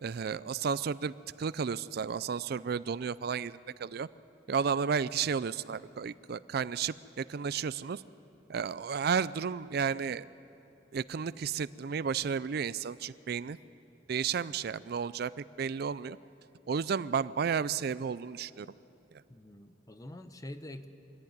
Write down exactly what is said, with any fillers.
Eee, asansörde tıkılı kalıyorsunuz abi. Asansör böyle donuyor falan yerinde kalıyor. Ve adamla belki şey oluyorsun abi. ka- Kaynaşıp yakınlaşıyorsunuz. Eee, her durum yani yakınlık hissettirmeyi başarabiliyor insanın. Çünkü beyni değişen bir şey abi. Ne olacağı pek belli olmuyor. O yüzden ben bayağı bir sebebi olduğunu düşünüyorum. Yani. O zaman şey de ek-